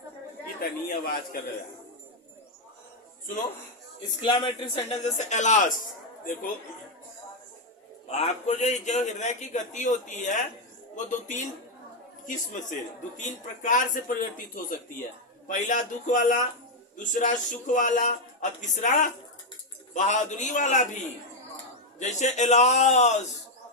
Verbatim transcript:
ये तो नहीं आवाज कर रहा है। सुनो एक्सक्लेमेटरी सेंटेंस जैसे एलास, देखो आपको जो जो हृदय की गति होती है वो दो तीन किस्म से दो तीन प्रकार से परिवर्तित हो सकती है। पहला दुख वाला, दूसरा सुख वाला और तीसरा बहादुरी वाला भी। जैसे एलास